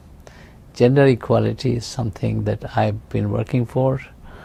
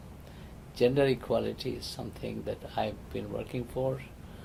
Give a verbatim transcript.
Gender equality is something that I've been working for